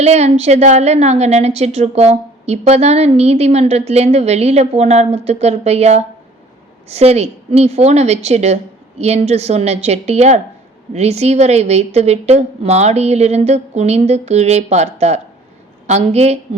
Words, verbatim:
அனுப்பிச்சதால நாங்க நினைச்சிட்டு இருக்கோம். இப்பதானே நீதிமன்றத்திலேருந்து வெளியில போனார் முத்துக்கருப்பையா. சரி, நீ போனை வச்சிடு என்று சொன்ன செட்டியார் ரிசீவரை வைத்துவிட்டு மாடியிலிருந்து குனிந்து கீழே பார்த்தார். அங்கே